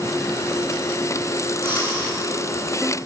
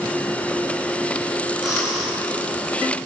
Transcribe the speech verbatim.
(no speech)